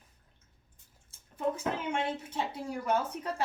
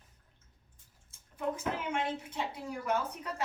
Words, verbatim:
Focus on your money, protecting your wealth. You got that.